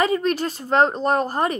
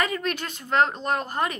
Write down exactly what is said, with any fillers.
Why did we just vote Laurel Huddy?